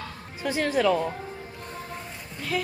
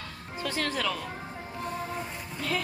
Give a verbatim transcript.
조심스러워.